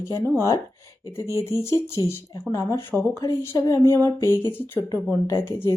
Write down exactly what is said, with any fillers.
কেন, আর এতে দিয়ে দিয়েছি চিজ। এখন আমার সহকারী হিসাবে আমি আমার পেয়ে গেছি ছোট্ট বোনটাকে, যে